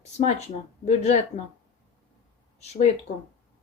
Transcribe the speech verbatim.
Смачно, бюджетно, швидко.